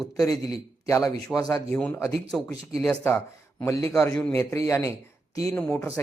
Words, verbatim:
उत्तरे दिली. त्याला विश्वासात घेऊन अधिक चौकशी केली असता मल्लिकार्जुन म्हेत्रे याने तीन मोटरसायकल